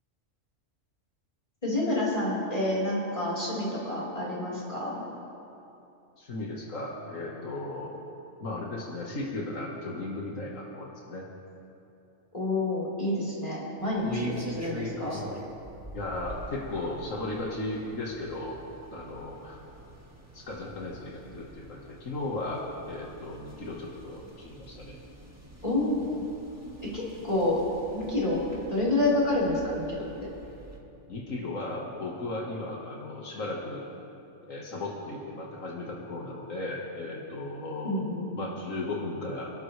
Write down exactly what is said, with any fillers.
藤村さんってなんか趣味とかありますか？趣味ですか。えっと、まああれですね。強いて言うならジョギングみたいなものですね。おー、いいですね。毎日するんですか？いやー、結構サボりがちですけど、あの、つかず離れずやってるっていう感じで、昨日は、えっと、にキロちょっと走りましたね。おー、え、結構にキロ、どれぐらいかかるんですか？ に キロって。にキロは、僕は今、あの、しばらく、えーサボっていて、また始めたところなので、えっと、うんうん。まあじゅうごふんから